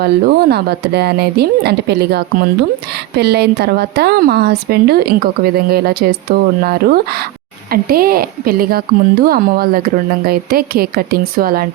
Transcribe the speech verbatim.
వాళ్ళు నా బర్త్డే అనేది అంటే పెళ్ళి కాకముందు, పెళ్ళైన తర్వాత మా హస్బెండ్ ఇంకొక విధంగా ఇలా చేస్తూ ఉన్నారు. అంటే పెళ్ళి కాకముందు అమ్మ వాళ్ళ దగ్గర ఉండగా అయితే కేక్ కటింగ్స్ అలాంటి